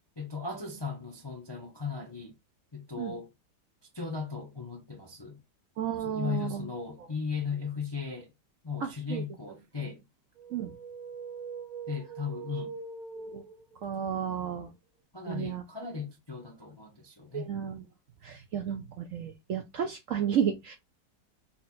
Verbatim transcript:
えっと、あずさんの存在もかなり、えっうん。と、貴重だと思ってます。あそいわゆるそあ、の イーエヌエフジェー のあ、主人公そうですか。で、うん。で、多分、そっか。かなり、いや、かなり貴重だと思うんですよいや、ね。いや、なんかね、いや、確かに